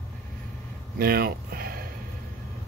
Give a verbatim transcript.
Now,